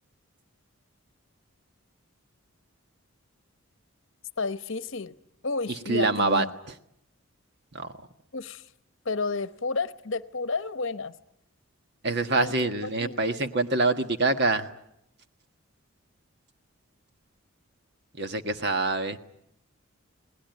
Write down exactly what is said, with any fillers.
Está difícil. Uy, Bianca, Islamabad. no. No. Uf, pero de pura, de pura de buenas. Este es fácil. En el país se encuentra el lago Titicaca. Yo sé que sabe.